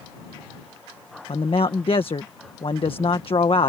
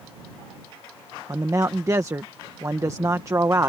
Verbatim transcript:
On the mountain desert, one does not draw out